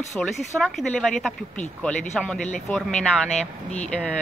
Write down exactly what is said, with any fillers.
solo, esistono anche delle varietà più piccole, diciamo delle forme nane di eh,